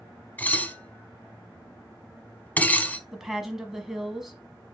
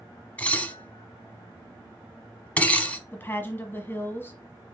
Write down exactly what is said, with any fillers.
The Pageant of the Hills.